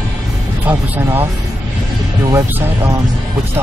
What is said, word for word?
five percent off your website. Um, what's the